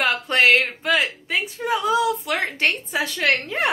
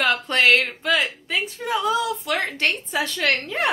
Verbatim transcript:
got played, but thanks for that little flirt date session. Yeah.